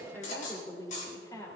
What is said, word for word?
I rather believe we have.